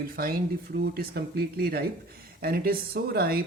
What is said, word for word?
You'll find the fruit is completely ripe, and it is so ripe